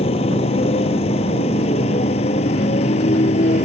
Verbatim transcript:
(no speech)